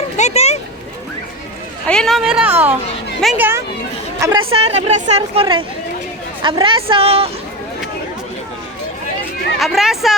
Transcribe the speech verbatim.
Tete? Ayan o, mira o. Venga. Abrazar, abrazar, corre. Abrazo. Abrazo.